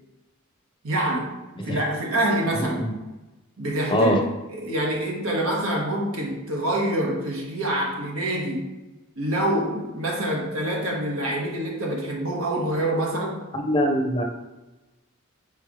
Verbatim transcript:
يعني في الأ- في الاهلي مثلا بتحترم. اه. يعني انت لا مثلا ممكن تغير تشجيعك لنادي لو مثلا ثلاثة من اللاعبين اللي انت بتحبهم او اتغيروا مثلا. انا